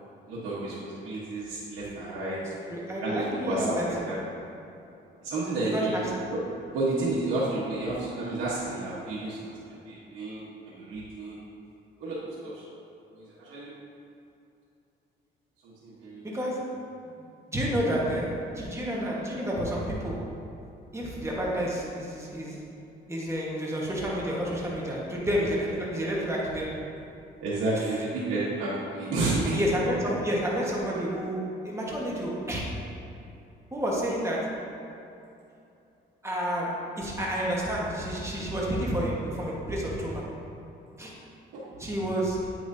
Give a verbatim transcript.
A lot of responsibilities left and right, Yeah, I and like totally oversight. understand. Something that is Because I, doing, but the thing is, you have to be, you have to, maybe that's something that will give you something, maybe playing, maybe reading, a lot of stuff. But it's actually something very because important. do you know that uh, do do you know that do you know that for some people, if their partner is is is, is, uh, is on social media or social media, to them is a is a red flag to them. Exactly, it's a big red flag for me. Yes, I met some yes, I met somebody who a mature lady who who was saying that uh it's, I, I understand she, she, she was speaking for a, from a place of trauma. She was